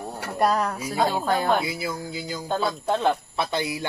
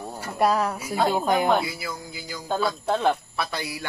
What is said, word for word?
Magkasundo kayo. Yun yung, yun yung talak, talak. Patay lang.